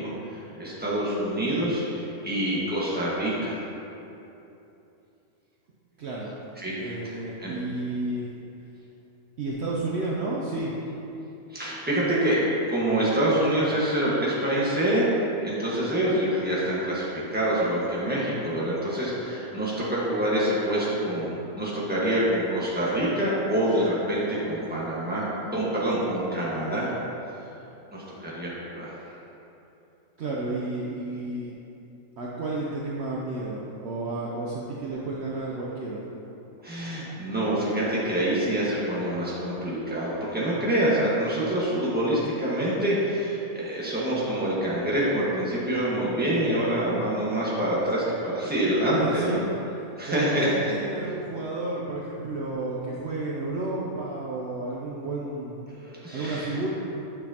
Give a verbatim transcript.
Estados Unidos y Costa Rica. Sí, en y Estados Unidos, ¿no? Sí. Fíjate que como Estados Unidos es el es país sede, entonces ellos ya ya están clasificados igual que México, ¿verdad? Entonces, nos toca jugar ese puesto como nos tocaría con Costa Rica o de repente con Panamá, no, perdón, con Canadá, nos tocaría jugar. Claro, y y ¿a cuál le tenés más miedo? ¿O a o sentís que le pueden ganar a cualquiera? No, fíjate que ahí sí ya se pone más complicado, porque no creas, a nosotros futbolísticamente, eh, somos como el cangrejo, al principio íbamos bien y ahora vamos más para atrás que para Ah, adelante, ¿sí? ¿verdad? Eh, ¿tenés tenés algún jugador, por ejemplo, que juegue en Europa o algún buen alguna figura?